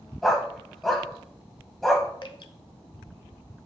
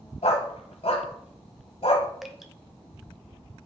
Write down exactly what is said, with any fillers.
(no speech)